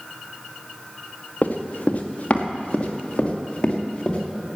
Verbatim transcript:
(no speech)